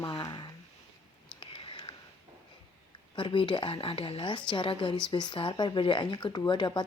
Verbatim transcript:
Perbedaan adalah secara garis besar perbedaannya kedua dapat